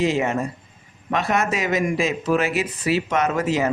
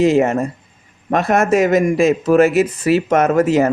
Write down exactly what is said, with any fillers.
ാണ്. മഹാദേവൻ്റെ പുറകിൽ ശ്രീ പാർവതിയാണ്.